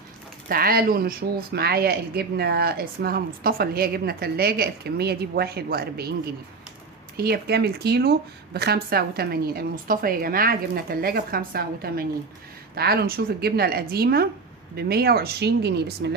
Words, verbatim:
تعالوا نشوف معايا الجبنه اسمها مصطفى اللي هي جبنه تلاجة. الكميه دي بواحد واربعين جنيه. هي بكام الكيلو؟ بخمسة وتمانين. المصطفى يا جماعه جبنه تلاجة بخمسة وتمانين. تعالوا نشوف الجبنه القديمه بمية وعشرين جنيه. بسم الله